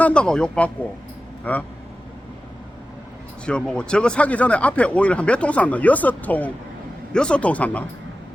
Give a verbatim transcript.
한다고 욕받고, 어? 지어보고 저거 사기 전에 앞에 오일 한 몇 통 샀나? 여섯 통, 여섯 통 샀나?